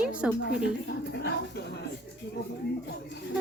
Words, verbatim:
You're so pretty.